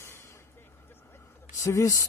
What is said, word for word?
Свисток.